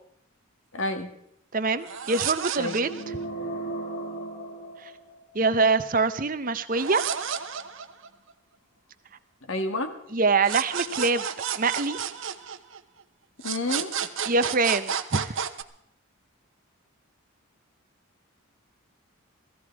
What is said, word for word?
ايوه. تمام، يا شوربة البيض يا الصراصير المشوية ايوه، يا لحم كلاب مقلي مم. يا فران.